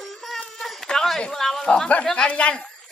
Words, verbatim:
Jangan, wala wala. Kalian.